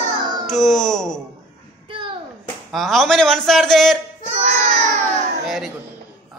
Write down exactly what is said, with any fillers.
Two. Two. Uh, how many ones are there? Four. Very good.